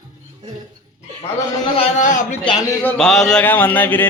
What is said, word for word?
भावाचं काय म्हणणं आहे बिर्याणी